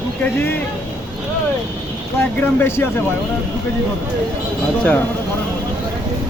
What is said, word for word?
দু কেজি কয়েক গ্রাম বেশি আছে ভাই, ওটা দু কেজি হবে। আচ্ছা